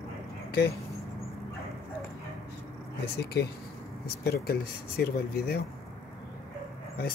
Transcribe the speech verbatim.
Ok, así que espero que les sirva el video.